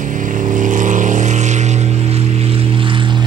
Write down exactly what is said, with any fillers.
(no speech)